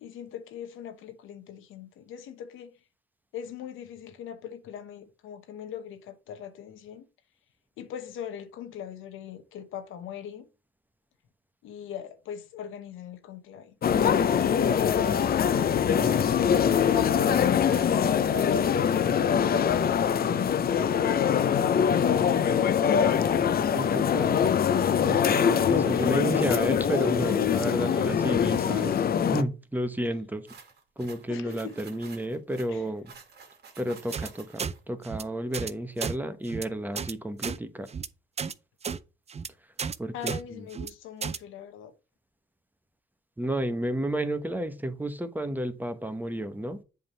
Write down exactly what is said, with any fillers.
y siento que fue una película inteligente. Yo siento que es muy difícil que una película me, como que me logre captar la atención. Y pues es sobre el conclave, sobre que el Papa muere y eh, pues organizan el conclave. Lo siento, como que no la terminé, pero, pero toca, toca, toca volver a iniciarla y verla así completica. Porque A mí sí me gustó mucho, la verdad. no, y me, me imagino que la viste justo cuando el Papa murió, ¿no?